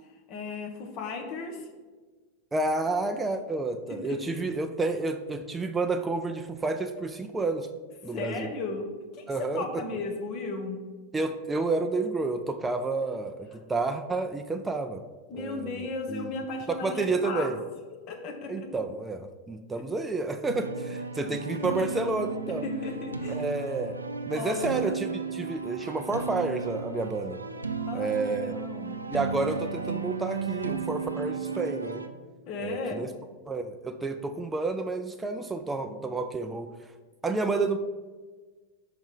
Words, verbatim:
É, Foo Fighters. Ah, garota. Eu tive, eu, te, eu, eu tive banda cover de Foo Fighters por cinco anos no Brasil. Sério? O que que você toca Aham. mesmo, Will? Eu, eu era o Dave Grohl, eu tocava guitarra e cantava. Meu É, Deus, eu me e toco apaixonaria bateria também. fácil. Então, é, estamos aí. Você tem que vir para Barcelona, então. É, mas é sério, eu Olha, tive, tive, chama Four Fires a, a minha banda. olha que É, legal. e agora eu tô tentando montar aqui o Four Fires Spain, né? É, aqui na É. Espanha. Eu tenho, tô com banda, mas os caras não são tão, tão rock and roll. A minha banda no